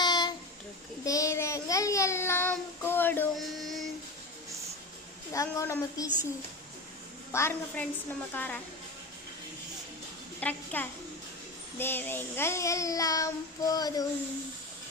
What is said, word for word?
தேவங்கள் எல்லாம் கூடும். தாங்க நம்ம பிசி பாருங்க ஃப்ரெண்ட்ஸ், நம்ம காரை ட்ரக்க தேவங்கள் எல்லாம் போதும்.